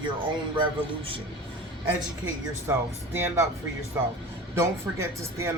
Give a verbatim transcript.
your own revolution. Educate yourself. Stand up for yourself. Don't forget to stand